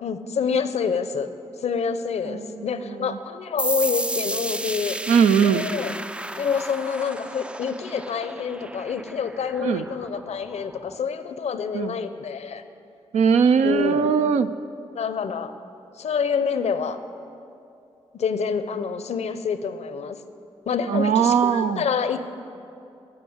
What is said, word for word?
うん、住みやすいです。住みやすいです。で、ま、雨は多いですけど、冬。うんうん。でもでもそんななんか、ふ雪で大変とか、雪でお買い物行くうん。のが大変とか、そういうことは全然うん。ないので。ふうん。ーん。だから、そういう面では全然あの、住みやすいと思います。ま、であもメキシコだったあ。ら、い